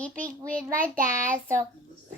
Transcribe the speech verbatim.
sleeping with my dad, so